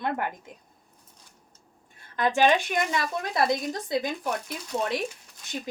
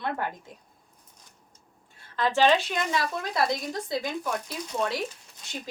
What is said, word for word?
আমার বাড়িতে। আর যারা শেয়ার না করবে তাদের কিন্তু সেভেন ফর্টির পরেই শিপিং